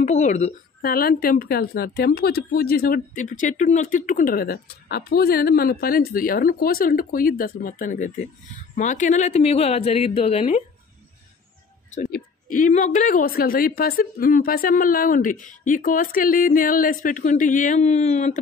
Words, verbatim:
తెంపకూడదు, అలానే తెంపుకెళ్తున్నారు. తెంపుకొచ్చి పూజ చేసినా కూడా ఇప్పుడు చెట్టు ఉన్న వాళ్ళు తిట్టుకుంటారు కదా, ఆ పూజ అనేది మనకు ఫలించదు. ఎవరైనా కోసాలంటే కొయ్యిద్ది అసలు మొత్తానికి అయితే. మాకేనా లేకపోతే మీకు అలా జరిగిద్దో కానీ. సో ఈ మొగ్గలే కోసుకెళ్తాయి. ఈ పసి పసి అమ్మల్లాగా ఉంటాయి. ఈ కోసుకెళ్ళి నీళ్ళు వేసి పెట్టుకుంటే ఏం అంత